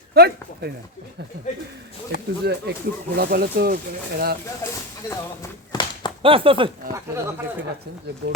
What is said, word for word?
তাই না, একটু একটু খোলা পেলে তো এরা দেখতে পাচ্ছেন যে